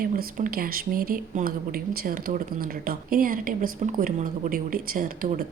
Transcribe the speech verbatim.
Table spoon Kashmiri മുളക് പൊടിയും ചേർത്ത് കൊടുക്കുന്നുണ്ട് കേട്ടോ. ഇനി അര ടേബിൾ സ്പൂൺ കുരുമുളക് പൊടി കൂടി ചേർത്ത് കൊടുക്കുക.